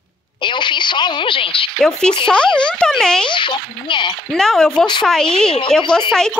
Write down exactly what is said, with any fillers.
Eu fiz só um, gente. Eu fiz só um também. Não, eu vou sair, eu vou sair